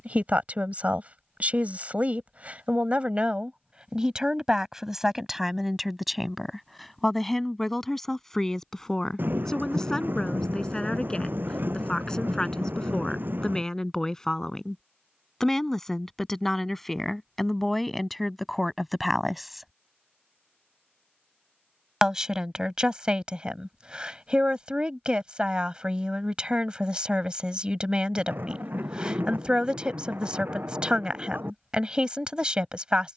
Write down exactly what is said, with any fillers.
he thought to himself. She is asleep, and will never know. And he turned back for the second time and entered the chamber, while the hen wriggled herself free as before. So when the sun rose, they set out again, the fox in front as before, the man and boy following. The man listened, but did not interfere, and the boy entered the court of the palace. If anyone else should enter, just say to him, "Here are three gifts I offer you in return for the services you demanded of me," and throw the tips of the serpent's tongue at him, and hasten to the ship as fast